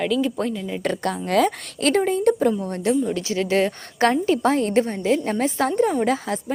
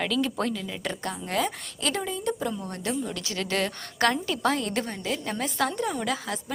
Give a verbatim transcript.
அடுங்கி போய் நின்றுட்டுருக்காங்க. இதோட இந்த ப்ரோமோ வந்து முடிச்சிருது. கண்டிப்பாக இது வந்து நம்ம சந்திராவோட ஹஸ்பண்ட்